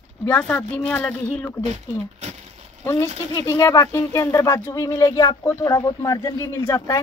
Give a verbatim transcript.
ब्याह शादी में अलग ही लुक देती हैं। उन्नीस की फिटिंग है, बाकी इनके अंदर बाजू भी मिलेगी आपको, थोड़ा बहुत मार्जिन भी मिल जाता है।